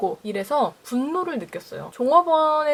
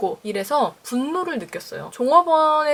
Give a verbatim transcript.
없고 이래서 분노를 느꼈어요. 종업원의